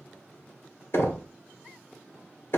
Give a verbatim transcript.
(no speech)